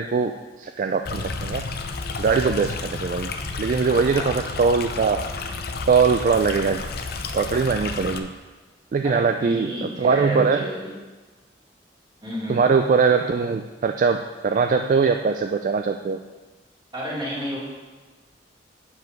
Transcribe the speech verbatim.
को second option रखूँगा, गाड़ी को बेस्ट करने के भाई। लेकिन मुझे वही है कि थोड़ा टोल का टोल थोड़ा लगेगा और थोड़ी महंगी पड़ेगी। लेकिन हालांकि तुम्हारे ऊपर है, तुम्हारे ऊपर है अगर तुम खर्चा करना चाहते हो या पैसे बचाना चाहते हो। अरे नहीं नहीं